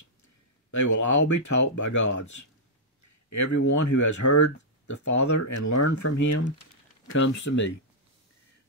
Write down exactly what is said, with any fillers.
They will all be taught by gods. Everyone who has heard the Father and learned from him comes to me.